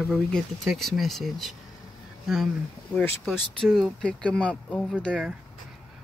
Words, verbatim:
whenever we get the text message. Um, we're supposed to pick them up over there